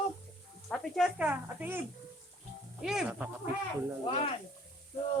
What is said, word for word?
Ate Cheska, Ate Eve. Eve. One, two.